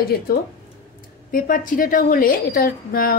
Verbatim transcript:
যেত। পেপার চিড়েটা হলে এটা